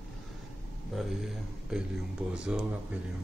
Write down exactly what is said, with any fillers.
برای قلیون بازار و قلیون